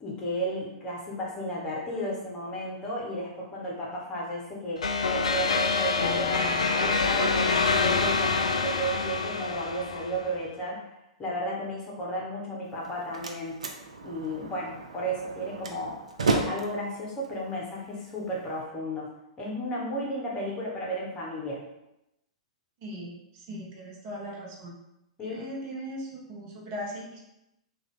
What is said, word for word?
y que él casi pasa inadvertido ese momento, y después cuando el papá fallece, que no lo salió a aprovechar, la verdad que me hizo acordar mucho a mi papá también. Y bueno, por eso tiene como algo gracioso, pero un mensaje súper profundo. Es una muy linda película para ver en familia. Sí, sí, tienes toda la razón. Sí. Tiene, tiene su, su gracia.